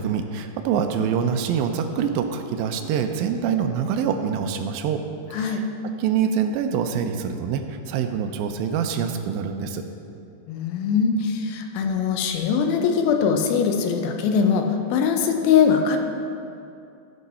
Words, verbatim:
組み、あとは重要なシーンをざっくりと書き出して全体の流れを見直しましょう。はい、先に全体像を整理するとね、細部の調整がしやすくなるんです。うーん、あの、主要な出来事を整理するだけでもバランスってわかる